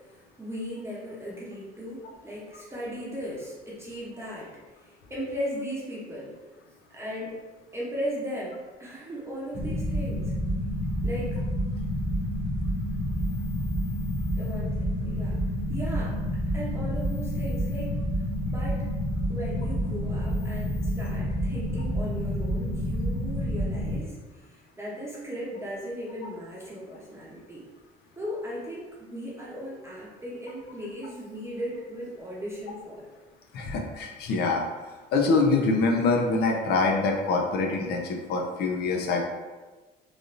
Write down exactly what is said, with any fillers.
we never agreed to, like study this, achieve that, impress these people, and impress them, and all of these things. Like, uh, one thing, yeah, yeah, and all of those things. Like, but when you grow up and start thinking on your own, you realize that the script doesn't even match your personality. So I think we are all acting in plays we didn't even audition for. Yeah. Also, you remember when I tried that corporate internship for a few years? I